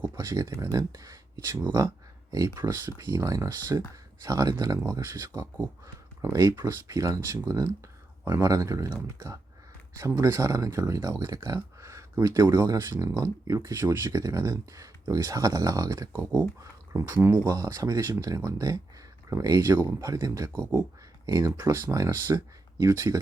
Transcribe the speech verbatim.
곱하시게 되면은 이 친구가 a 플러스 b 마이너스 사가 된다는 거 확인할 수 있을 것 같고, 그럼 a 플러스 b라는 친구는 얼마라는 결론이 나옵니까? 삼분의 사라는 결론이 나오게 될까요? 그럼 이때 우리가 확인할 수 있는 건 이렇게 지워주시게 되면은 여기 사가 날아가게 될 거고, 그럼 분모가 삼이 되시면 되는 건데, 그럼 a제곱은 팔이 되면 될 거고, a는 플러스 마이너스 이 루트 이가